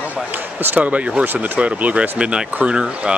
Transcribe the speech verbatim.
Let's talk about your horse in the Toyota Bluegrass Midnight Crooner. Uh,